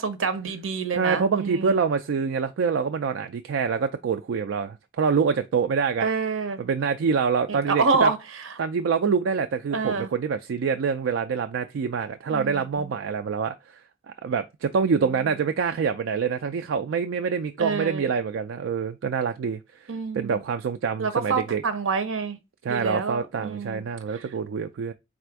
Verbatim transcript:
ทรงจำดีๆเลยใช่นะเพราะบางทีอืมเพื่อนเรามาซื้อไงแล้วเพื่อนเราก็มานอนอ่านที่แคร่แล้วก็ตะโกนคุยกับเราเพราะเราลุกออกจากโต๊ะไม่ได้กัเอนมันเป็นอหน้าที่เราเราตอนอืมอ๋อเด็กๆคือตามตามจริงเราก็ลุกได้แหละแต่คือเอผมเป็นคนที่อแบบซีเรียสเรื่องเวลาได้รับหน้าที่มากอะถ้าอืเราได้รับมอบหมายมอะไรมาแล้วอะอ่ะแบบจะต้องอยู่ตรงนั้นอาจจะไม่กล้าขยับไปไหนเลยนะทั้งที่เขาไม่ไม่ไม่ได้มีกเอล้องไม่ได้มีอะไรเหมืออนกันนะเออก็น่ารักดีอืมเป็นแบบความทรงจำสเราก็เฝ้ามัยเด็กตังค์ไว้ไงๆใช่ดีแล้วเราก็เฝ้าตัอืมงค์ใช้นั่งแล้วก็ตะโกนคุยกับเพื่อน